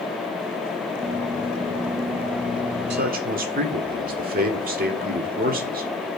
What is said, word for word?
Such most frequently as the fate of state-breeding horses,